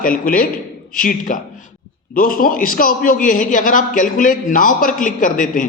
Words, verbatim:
Calculate sheet का। दोस्तों इसका उपयोग ये है कि अगर आप कैलकुलेट नाउ पर क्लिक कर देते हैं